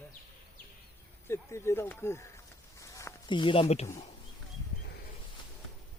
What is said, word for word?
തീയിടാൻ പറ്റും.